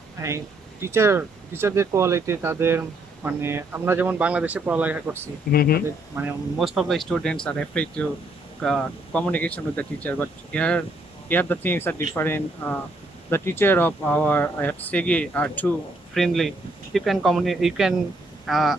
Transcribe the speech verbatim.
Teacher টিচারদের quality তাদের মানে আমরা যেমন বাংলাদেশে পড়ালেখা করছি মানে most of the students are afraid to communication with the teacher but here here the things are different the teacher of our at Segi are too friendly. You can communicate, you can uh,